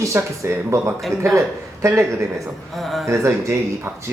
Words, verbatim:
시작했어요. 엠버 마크 텔레, 텔레그램에서. 아, 아. 그래서 이제 이 박지원